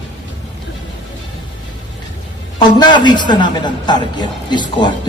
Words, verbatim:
Pag na-reach na namin ang target this quarter,